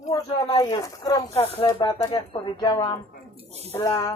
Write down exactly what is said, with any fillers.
Włożona jest kromka chleba, tak jak powiedziałam, dla